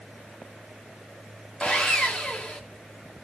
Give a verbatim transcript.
(no speech)